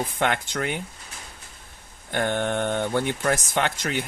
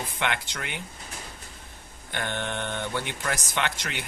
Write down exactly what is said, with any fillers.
factory. Uh, when you press factory, you